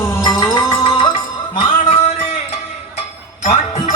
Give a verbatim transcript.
മാണോരെ പാട്ട്